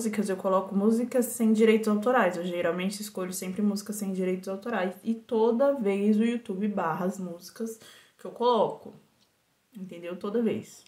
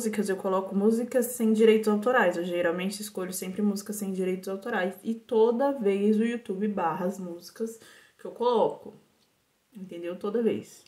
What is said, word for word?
músicas, eu coloco músicas sem direitos autorais. Eu geralmente escolho sempre músicas sem direitos autorais. E toda vez o YouTube barra as músicas que eu coloco. Entendeu? Toda vez.